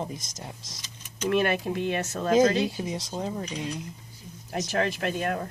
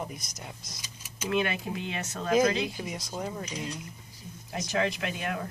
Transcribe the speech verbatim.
all these steps. You mean I can be a celebrity? Yeah, you can be a celebrity. I charge by the hour.